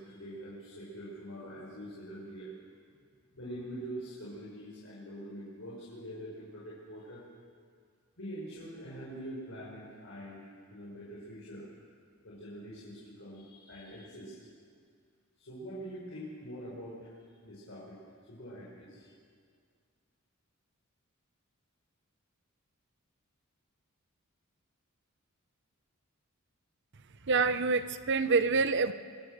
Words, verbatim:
leaders, secular advisors, civil. When individuals, communities, and government works together to protect water, we ensure a healthy planet and a better future for generations to come and exist. So, what do you think more about this topic? So, go ahead, please. Yeah, you explained very well